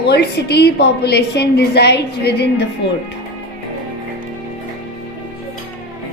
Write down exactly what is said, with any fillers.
Old city population resides within the fort.